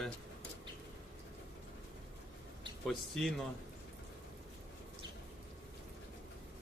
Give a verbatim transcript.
постійно